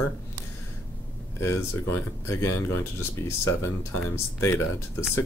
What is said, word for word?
is going again going to just be seven times theta to the sixth